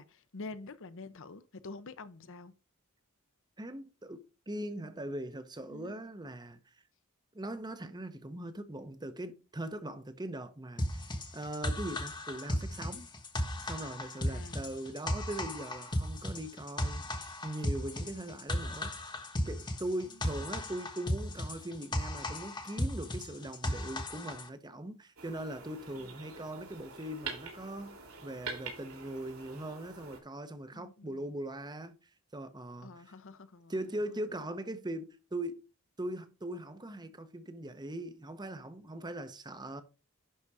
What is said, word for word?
nên rất là nên thử, thì tôi không biết ông làm sao. Thám tử Kiên hả? Tại vì thật sự Ừ. á, là nói nói thẳng ra thì cũng hơi thất vọng từ cái hơi thất vọng từ cái đợt mà ờ, cái gì ta Cù Lao phát sóng, xong rồi thật sự là À. từ đó tới bây giờ là không có đi coi nhiều về những cái thể loại đó nữa. Cái- tôi thường á tôi tôi muốn coi phim Việt Nam là tôi muốn kiếm được cái sự đồng điệu của mình ở trỏng, cho nên là tôi thường hay coi mấy cái bộ phim mà nó có về về tình người nhiều hơn á, xong rồi coi xong rồi khóc bù lu bù loa á. Xong rồi ờ, Ờ. chưa chưa chưa coi mấy cái phim, tôi tôi tôi không có hay coi phim kinh dị, không phải là không không phải là sợ